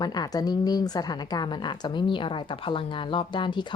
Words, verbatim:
มันอาจจะนิ่งๆสถานการณ์มันอาจจะไม่มีอะไรแต่พลังงานรอบด้านที่